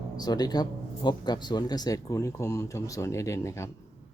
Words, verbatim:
สวัสดีครับพบกับสวนเกษตรครูนิคมชมสวนเอเดนนะครับ